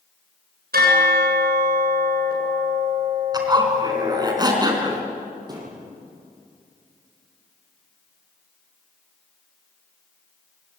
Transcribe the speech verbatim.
(no speech)